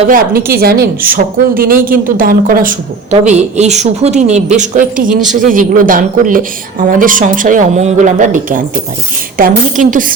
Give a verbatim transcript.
তবে আপনি কি জানেন, সকল দিনেই কিন্তু দান করা শুভ, তবে এই শুভ দিনে বেশ কয়েকটি জিনিস আছে যেগুলো দান করলে আমাদের সংসারে অমঙ্গল আমরা ডেকে আনতে পারি। তেমনই কিন্তু